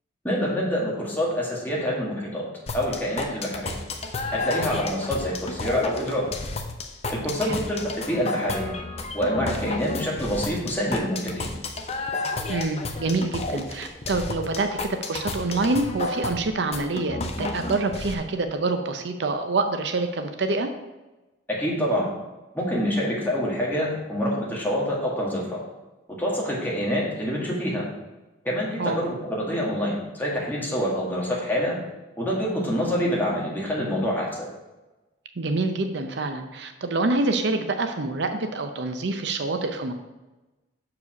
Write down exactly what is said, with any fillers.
نقدر نبدأ بكورسات أساسيات علم المحيطات أو الكائنات البحرية، هتلاقيها على منصات زي كورسيرا أو إدراك. الكورسات دي بتشرح البيئة البحرية وأنواع الكائنات بشكل بسيط وسهل للمبتدئين. إمم، جميل جدًا. طب لو بدأت كده بكورسات أونلاين، هو في أنشطة عملية ت أجرّب فيها كده تجارب بسيطة وأقدر أشارك كمبتدئة؟ أكيد طبعًا، ممكن نشارك في أول حاجة في مراقبة الشواطئ أو تنظيفها، وتوثق الكائنات اللي بتشوفيها. كمان في آه. تجارب افتراضية أونلاين زي تحليل صور أو دراسات حالة، وده بيربط النظري بالعملي بيخلي الموضوع أحسن. جميل جدًا فعلًا. طب لو أنا عايزة أشارك بقى في مراقبة أو تنظيف الشواطئ في